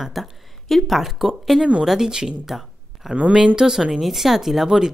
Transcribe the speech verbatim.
il parco e le mura di cinta. Al momento sono iniziati i lavori